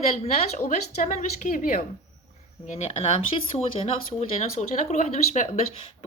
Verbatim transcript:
البنات وباش الثمن باش كيبيعوا. يعني انا مشيت سولت هنا وسولت هنا وسولت هنا كل واحد باش باش